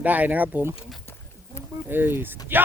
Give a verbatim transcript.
ได้นะครับผมเอ้ย